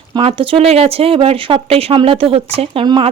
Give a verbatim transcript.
মা তো চলে গেছে, এবার সবটাই সামলাতে হচ্ছে, কারণ মা